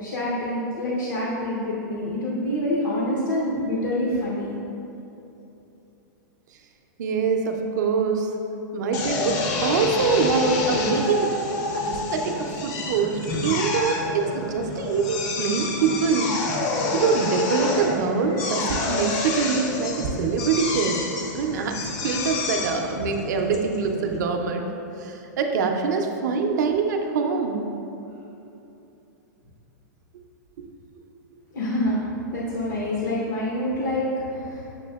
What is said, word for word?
Shattered, like shared with me. It would be very honest and literally funny. Yes, of course. My pet would also love uh, making aesthetic of food post, even though it's just eating plain kibble. It would decorate the bowl uh, next to him like a celebrity chair and add filters that uh, make everything looks a government. The caption is fine dining at home. That's so nice. Like mine would like